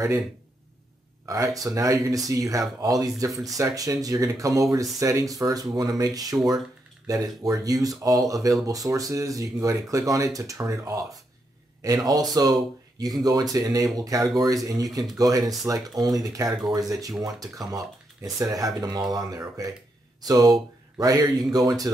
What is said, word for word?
right in. All right, so now you're going to see you have all these different sections. You're going to come over to settings first. We want to make sure that it or use all available sources. You can go ahead and click on it to turn it off. And also you can go into enable categories and you can go ahead and select only the categories that you want to come up instead of having them all on there. Okay, so right here you can go into